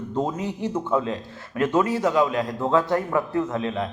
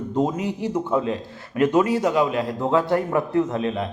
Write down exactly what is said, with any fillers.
दोन्हीही दुखावले आहे, म्हणजे दोन्हीही दगावले आहेत, दोघांचाही मृत्यू झालेला आहे.